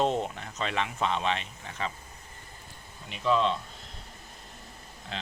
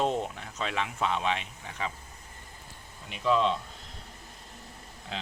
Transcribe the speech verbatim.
โต้นะคอยล้างฝาไว้นะครับอันนี้ก็